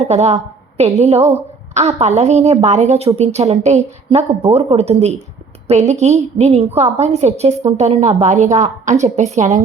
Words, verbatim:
కదా, పెళ్ళిలో ఆ పల్లవినే భార్యగా చూపించాలంటే నాకు బోర్ కొడుతుంది, పెళ్ళికి నేను ఇంకో అబ్బాయిని సెట్ చేసుకుంటాను నా భార్యగా అని చెప్పేసి అనగా